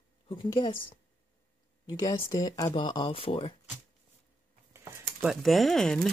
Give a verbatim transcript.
Who can guess? You guessed it. I bought all four. But then